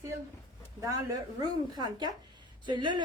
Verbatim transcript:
dans le Room trente-quatre. Celui-là,